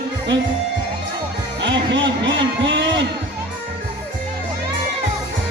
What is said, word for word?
เอาพอนพอนพอน